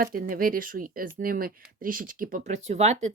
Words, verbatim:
не вирішу з ними трішечки попрацювати.